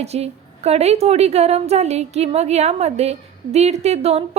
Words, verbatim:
कढई थोडी गरम झाली की मग यामध्ये दीड ते दोन